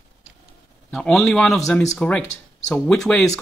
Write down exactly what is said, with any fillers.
Now only one of them is correct. So which way is correct?